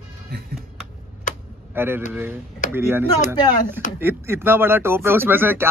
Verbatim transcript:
अरे रे बिरयानी इतना प्यार इत, इतना बड़ा टोप है उसमें से क्या